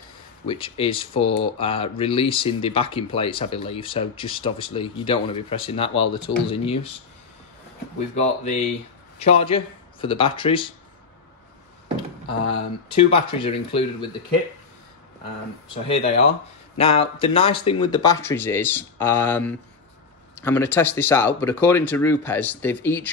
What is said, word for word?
which is for uh, releasing the backing plates, I believe. So just obviously, you don't want to be pressing that while the tool's in use. We've got the charger for the batteries. Um, two batteries are included with the kit. Um, so here they are. Now, the nice thing with the batteries is, um, I'm going to test this out, but according to Rupes, they've each